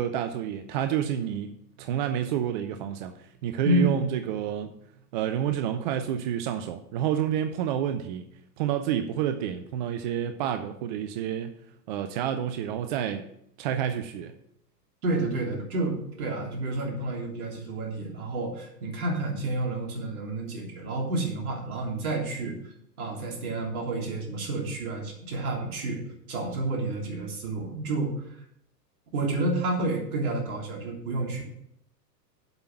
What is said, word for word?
大作业，它就是你从来没做过的一个方向，你可以用这个、嗯、呃人工智能快速去上手，然后中间碰到问题，碰到自己不会的点，碰到一些 bug 或者一些呃其他的东西，然后再拆开去学。对的，对的，就对啊，就比如说你碰到一个比较棘手问题，然后你看看先用人工智能能不能解决，然后不行的话，然后你再去啊 四 S 店，包括一些什么社区啊 GitHub 去找这个问题的解决思路，就我觉得它会更加的高效，就是不用去